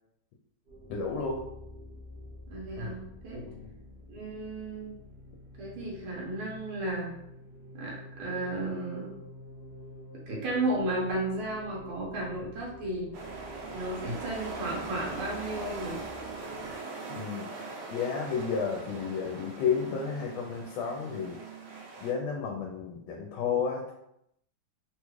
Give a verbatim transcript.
Mình ngủ luôn. À, thế à? Thế ừm, thế thì khả năng là à, à, cái căn hộ mà bàn giao mà có cả nội thất thì nó sẽ rơi khoảng khoảng bao nhiêu nhỉ? Ừm, giá bây giờ thì ờ, dự kiến tới hai không không sáu thì giá nếu mà mình nhận thô á